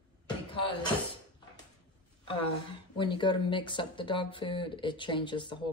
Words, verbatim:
because uh, when you go to mix up the dog food, it changes the whole